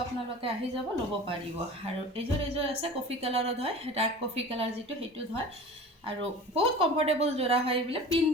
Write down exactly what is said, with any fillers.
আপোনালোকে আহি যাব ল'ব পাৰিব আৰু এইযোৰ এইযোৰ আছে কফি কালাৰত হয় ডাৰ্ক কফি কালাৰ যেটো হেতুত হয় আৰু বহুত কমফৰ্টেবল জোৰা হয় এইবিলাক পিন